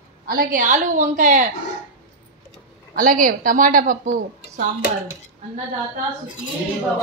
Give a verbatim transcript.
అలాగే ఆలు వంకాయ, అలాగే టమాటా పప్పు, సాంబారు. అన్నదాత సుఖీ భవ.